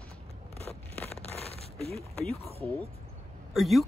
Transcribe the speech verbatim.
Are you, are you cold? Are you